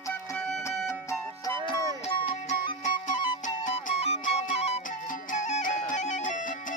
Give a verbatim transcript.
(no speech)